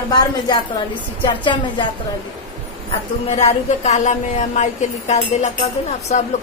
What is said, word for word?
बार में जात रही चर्चा में जात रही, अब तू मेरा के काला में माई के निकाल देला कर देला। अब सब लोग